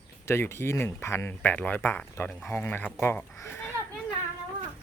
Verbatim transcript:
จะอยู่ที่ หนึ่งพันแปดร้อย บาทต่อหนึ่งห้องนะครับก็